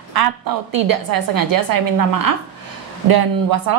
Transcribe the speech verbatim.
atau tidak saya sengaja, saya minta maaf dan wassalam.